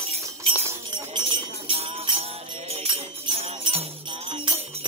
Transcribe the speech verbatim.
(no speech)